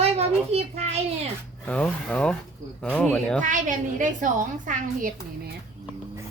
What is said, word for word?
เฮ้ยบ่มีคลิปไทยเนี่ยเอาเอาเอาวันนี้ไทยแบบนี้ได้สองสั่งเห็ดนี่แม่